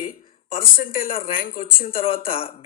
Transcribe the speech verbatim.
percentile rank వచ్చిన తర్వాత